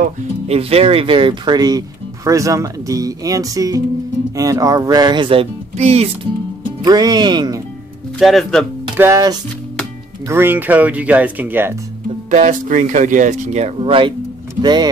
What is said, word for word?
A very, very pretty Prism Diancie, and our rare is a Beast Ring. That is the best green code you guys can get. The best green code you guys can get right there.